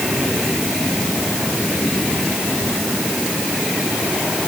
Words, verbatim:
(no speech)